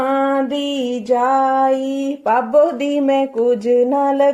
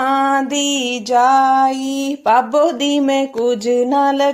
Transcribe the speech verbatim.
ਦੀ ਜਾਈ, ਪਾਬੋ ਦੀ ਮੈਂ ਕੁਝ ਨਾ